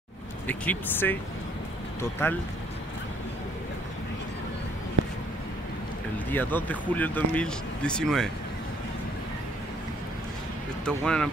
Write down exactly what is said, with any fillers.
Eclipse total el día dos de julio del dos mil diecinueve. Estos buenos